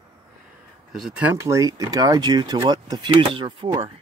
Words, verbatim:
There's a template to guide you to what the fuses are for.